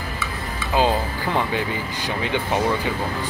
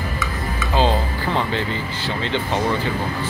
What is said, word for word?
Oh, come on, baby. Show me the power of your bonus.